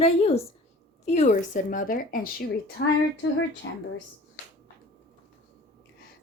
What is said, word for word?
I use? Fewer, said Mother, and she retired to her chambers.